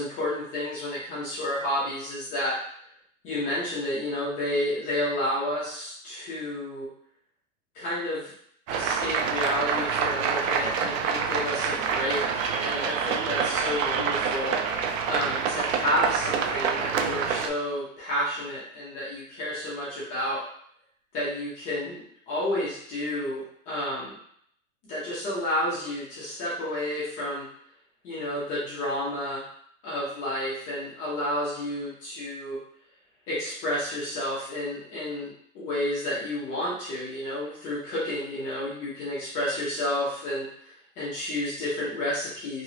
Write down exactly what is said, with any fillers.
important things when it comes to our hobbies is that you mentioned it, you know, they they allow us to kind of escape reality for a little bit and give us a break. And I think that's so wonderful um, to have something that you're so passionate and that you care so much about that you can always do, um, that just allows you to step away from, you know, the drama of life and allows you to express yourself in in ways that you want to, you know, through cooking, you know, you can express yourself and and choose different recipes